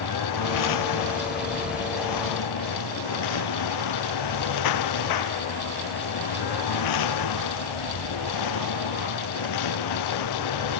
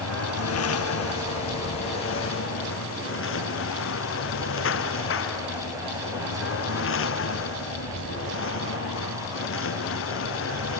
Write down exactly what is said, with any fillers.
(no speech)